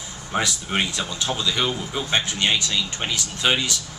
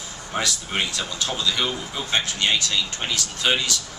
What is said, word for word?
Most of the buildings up on top of the hill were built back in the eighteen twenties and thirties.